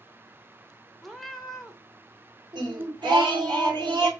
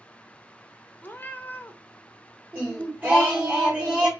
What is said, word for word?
Hey,